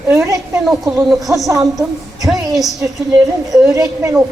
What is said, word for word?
Öğretmen okulunu kazandım. Köy enstitülerin öğretmen okulu